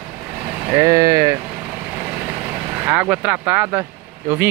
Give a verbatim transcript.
É... água tratada. Eu vim